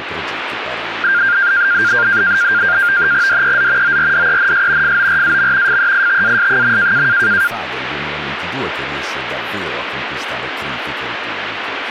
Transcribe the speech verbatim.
progetti paralleli. L'esordio discografico risale al duemilaotto con Di Vento, ma è con Non te ne fa del duemilaventidue che riesce davvero a conquistare critica e pubblico.